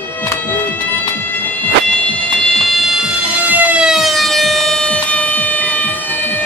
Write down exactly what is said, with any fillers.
(no speech)